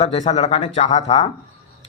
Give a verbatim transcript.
जैसा लड़का ने चाहा था